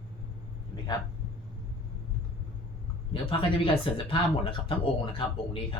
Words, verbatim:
เห็นไหมครับเดี๋ยวพระก็จะมีการเสร็จสภาพหมดแล้วครับทั้งองค์นะครับองค์นี้ครับ